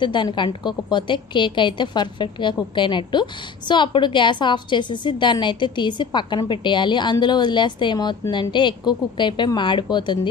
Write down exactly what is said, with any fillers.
దానికి అంటుకోకపోతే కేక్ అయితే పర్ఫెక్ట్గా కుక్ అయినట్టు. సో అప్పుడు గ్యాస్ ఆఫ్ చేసేసి దాన్ని అయితే తీసి పక్కన పెట్టేయాలి. అందులో వదిలేస్తే ఏమవుతుందంటే ఎక్కువ కుక్ అయిపోయి మాడిపోతుంది.